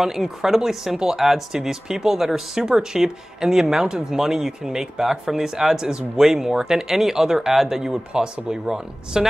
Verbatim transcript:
run incredibly simple ads to these people that are super cheap, and the amount of money you can make back from these ads is way more than any other ad that you would possibly run. So now